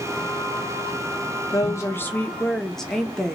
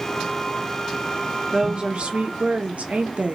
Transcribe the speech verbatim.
Those are sweet words, ain't they?